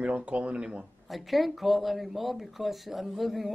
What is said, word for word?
You don't call in anymore? I can't call anymore because I'm living